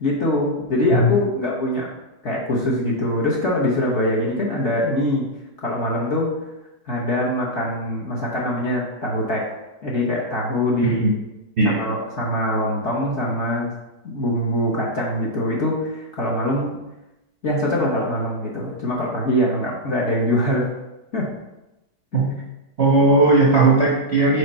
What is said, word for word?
gitu. Jadi aku nggak punya kayak khusus gitu. Terus kalau di Surabaya gini kan ada ini, kalau malam tuh ada makan masakan namanya tahu tek. Jadi kayak tahu di sama Iya. sama lontong sama bumbu kacang gitu. Itu kalau malam ya cocok lah kalau malam gitu. Cuma kalau pagi ya nggak nggak ada yang jual. Oh, oh ya tahu tek. Iya,